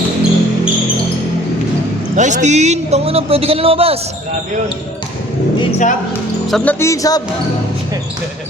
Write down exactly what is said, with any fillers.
Nice, Tin! Tong ano, pwede ka na lumabas. Grabe yun. Tin, sub? Sub na, Tin, sub!